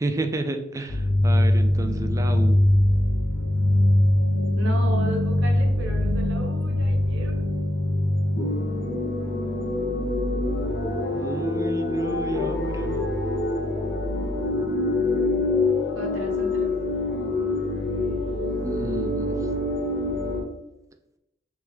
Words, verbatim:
A ver, entonces la U. No, dos vocales, pero no solo una, ay Dios. Uy, no, y ahora. Otras, otras. Mm,